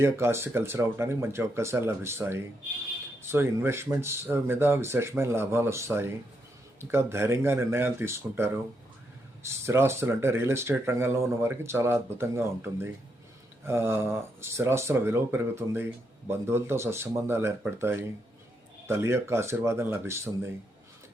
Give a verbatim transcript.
Cost కలిసి రావడానికి మంచి అవకాశాలు లభిస్తాయి. సో ఇన్వెస్ట్మెంట్స్ మీద విశేషమైన లాభాలు వస్తాయి. ఇంకా ధైర్యంగా నిర్ణయాలు తీసుకుంటారు. స్థిరాస్తులు అంటే రియల్ ఎస్టేట్ రంగంలో ఉన్న వారికి చాలా అద్భుతంగా ఉంటుంది. స్థిరాస్తుల విలువ పెరుగుతుంది. బంధువులతో సత్సంబంధాలు ఏర్పడతాయి. తల్లి యొక్క ఆశీర్వాదం లభిస్తుంది.